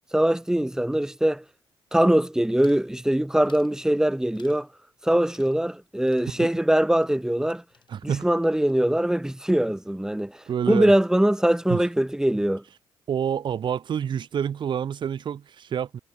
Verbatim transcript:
Savaştığı insanlar işte Thanos geliyor, işte yukarıdan bir şeyler geliyor. Savaşıyorlar, e, şehri berbat ediyorlar. Düşmanları yeniyorlar ve bitiyor aslında. Hani bu Böyle biraz bana saçma ve kötü geliyor. o abartılı güçlerin kullanımı seni çok şey yapmıyor.